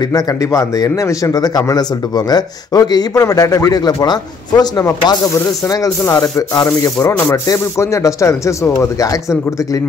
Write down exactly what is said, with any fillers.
அப்படின்னா கண்டிப்பாக அந்த என்ன விஷயன்றதை கமெண்ட்டில் சொல்லிட்டு போங்க. ஓகே, இப்போ நம்ம டேரெக்டாக வீடியோக்குள்ள போகலாம். ஃபர்ஸ்ட் நம்ம பார்க்க போகிறது சினங்கல்ஸ்னு ஆரம்பி ஆரம்பிக்க போகிறோம். நம்ம டேபிள் கொஞ்சம் டஸ்ட்டாக இருந்துச்சு, ஸோ அதுக்கு ஆக்சன் கொடுத்து க்ளீன்